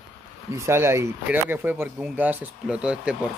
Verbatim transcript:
Y sale ahí. Creo que fue porque un gas explotó este portal.